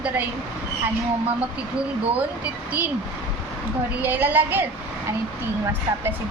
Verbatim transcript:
राहील आणि मम्मा मग तिथून दोन ते तीन घरी यायला लागेल आणि तीन वाजता आपल्याशी